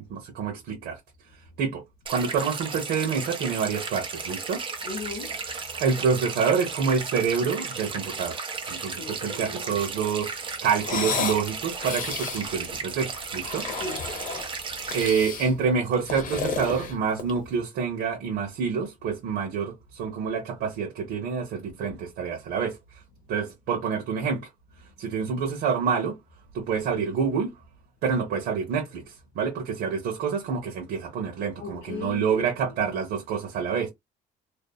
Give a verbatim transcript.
no sé cómo explicarte. Tipo, cuando tú armas un P C de mesa tiene varias partes, ¿listo? Uh-huh. El procesador es como el cerebro del computador. Entonces pues el que hace todos los cálculos lógicos para que pues funcione tu P C, ¿listo? Eh, entre mejor sea el procesador, más núcleos tenga y más hilos, pues mayor son como la capacidad que tiene de hacer diferentes tareas a la vez. Entonces, por ponerte un ejemplo, si tienes un procesador malo, tú puedes abrir Google, pero no puedes abrir Netflix, ¿vale? Porque si abres dos cosas, como que se empieza a poner lento, como que no logra captar las dos cosas a la vez.